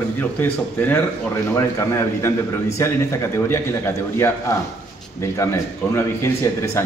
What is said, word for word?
permitir a ustedes obtener o renovar el carnet de habilitante provincial en esta categoría, que es la categoría A del carnet, con una vigencia de tres años.